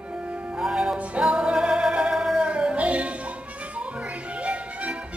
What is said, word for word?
I'll tell her.